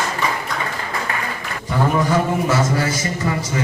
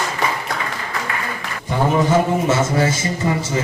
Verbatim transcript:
다음은 한국 마술 심판초의